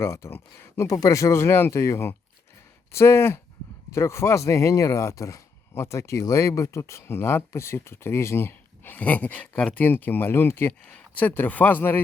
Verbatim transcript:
генератором. Ну, по-перше, розгляньте його. Це трьохфазний генератор. Отакі лейби тут, надписи, тут різні картинки, малюнки. Це трифазна